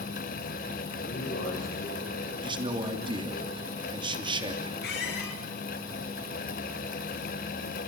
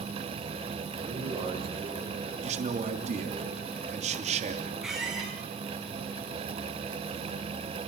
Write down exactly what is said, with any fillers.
There's no idea that she shattered.